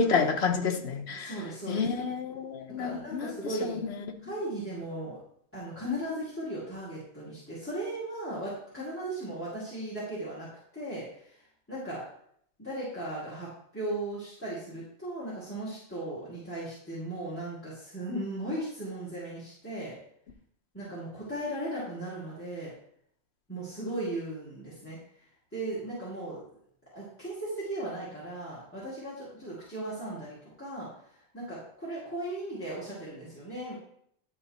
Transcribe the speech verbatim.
みたいな感じですね。そうですそうです。ええ、ななんかなんでしょうすごい、ね。会議でも、あの、必ずひとりをターゲットにして、それは、わ必ずしも私だけではなくて、なんか、誰かが発表したりすると、なんかその人に対してもうなんかすんごい質問攻めにして、なんかもう答えられなくなるまで、もうすごい言うんですね。で、なんかもう、あ建設的ではないから、私がちょ、ちょっと口を挟んだりとか、なんかこれ、こういう意味でおっしゃってるんですよね。